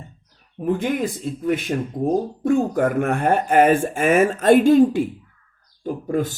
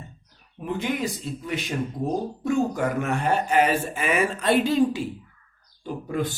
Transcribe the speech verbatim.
मुझे इस इक्वेशन को प्रूव करना है एज एन आइडेंटिटी। तो